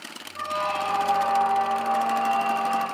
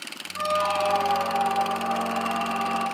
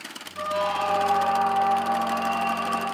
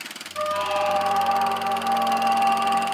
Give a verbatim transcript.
(no speech)